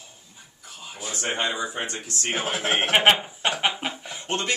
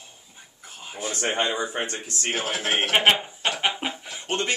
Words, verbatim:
Oh my gosh. I want to say hi to our friends at Casino and Me. Well, the big